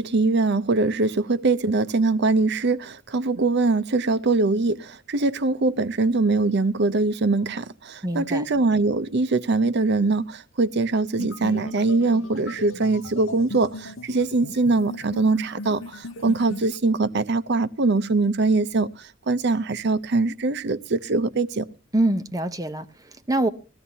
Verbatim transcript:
体医院啊，或者是学会背景的健康管理师、康复顾问啊，确实要多留意。这些称呼本身就没有严格的医学门槛。那明白。真正啊有医学权威的人呢，会介绍自己在哪家医院或者是专业机构工作，这些信息呢网上都能查到。光靠自信和白大褂不能说明专业性，关键啊还是要看真实的资质和背景。嗯，了解了。那我